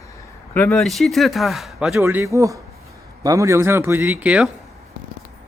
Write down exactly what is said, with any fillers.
그러면 시트 다 마저 올리고 마무리 영상을 보여드릴게요.